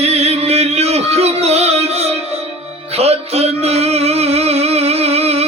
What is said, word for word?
Lühmez kadını